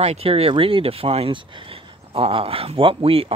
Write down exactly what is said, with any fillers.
Criteria really defines uh, what we